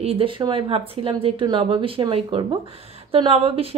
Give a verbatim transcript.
ঈদের সময় ভাবছিলাম যে একটু নবাবী সেমাই করব। তো নবাবী